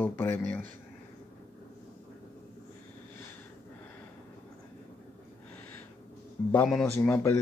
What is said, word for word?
premios. Vámonos sin más